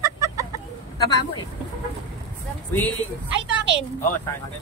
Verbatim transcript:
Tama mo eh. Uy. Ay, ito akin. Oo, sa akin.